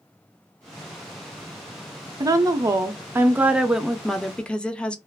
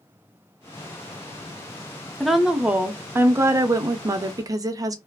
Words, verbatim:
But on the whole, I'm glad I went with Mother because it has